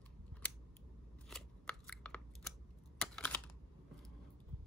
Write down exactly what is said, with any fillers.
(no speech)